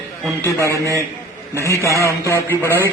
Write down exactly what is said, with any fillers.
उनके बारे में नहीं कहा। हम तो आपकी बड़ाई